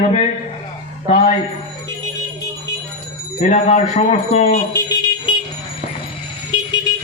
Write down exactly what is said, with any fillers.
হবে তাই এলাকার সমস্ত